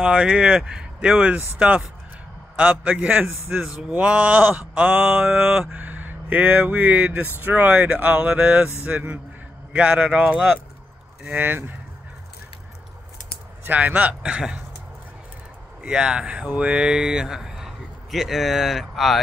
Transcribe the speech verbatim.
Out here, there was stuff up against this wall. Oh, yeah, we destroyed all of this and got it all up. And time up. Yeah, we getting. Uh,